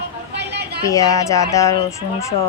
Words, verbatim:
পেঁয়াজ, আদা, রসুন সব